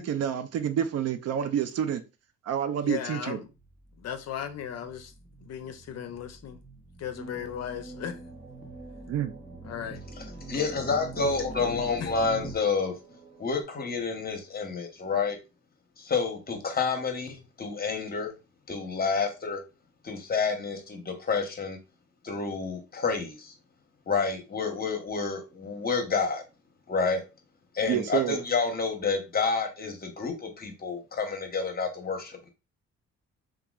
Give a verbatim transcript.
thinking now. I'm thinking differently because I want to be a student. I, I want to be yeah, a teacher. I'm, that's why I'm here. I'm just being a student and listening. You guys are very wise. mm. All right. Yeah, because I go along the lines of we're creating this image, right? So through comedy, through anger, through laughter, through sadness, through depression, through praise, right? We're we're we're we're God, right? And yes, I think y'all know that God is the group of people coming together not to worship